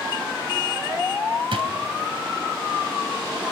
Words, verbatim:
(no speech)